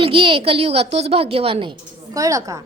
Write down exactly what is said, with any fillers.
मुलगी आहे कलियुगात तोच भाग्यवान आहे, कळलं का?